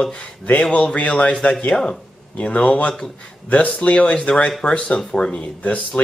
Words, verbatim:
they will realize that, yeah, you know what, this Leo is the right person for me. This Leo